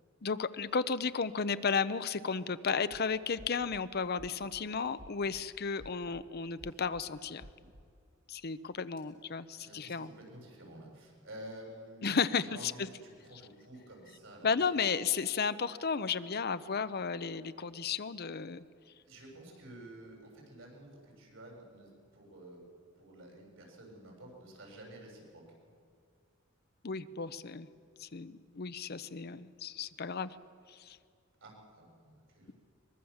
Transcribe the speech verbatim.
Donc, quand on dit qu'on connaît pas l'amour, c'est qu'on ne peut pas être avec quelqu'un, mais on peut avoir des sentiments? Ou est-ce qu'on on ne peut pas ressentir? C'est complètement, tu vois, c'est Ah oui, c'est différent. complètement différent là. Hem, C'est parce que- normalement, tu prends ton cours comme ça bah, avec non, mais c'est c'est important. Moi, j'aime bien avoir, heu, les les conditions de Je pense qu'en fait, l'amour que tu as ne pour, heu, pour la une personne ou n'importe ne sera jamais réciproque. oui, bon, c'est c'est oui, ça, c'est, heu, c'est c'est pas grave. Ah, ah bon, OK.